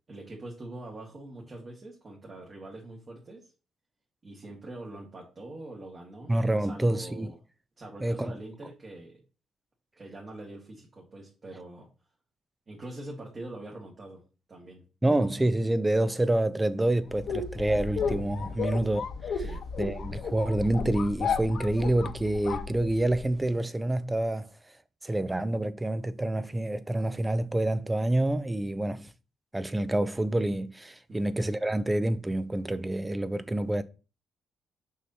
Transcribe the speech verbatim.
El equipo estuvo abajo muchas veces contra rivales muy fuertes y siempre o lo empató o lo ganó, Lo remontó, sí. salvo, salvo el Eh, caso con- del Inter que, que ya no le dio el físico, pues, pero incluso ese partido lo había remontado también. No, sí, sí, sí, de dos cero a tres dos y después tres tres al último minuto Sí, de- del jugador del Inter y, y fue increíble porque creo que ya la gente del Barcelona estaba celebrando prácticamente estar en una, fi- estar en una final después de tantos años y bueno, al fin y al cabo es fútbol y, y no hay que ujú, celebrar antes de tiempo. Yo encuentro que es lo peor que uno puede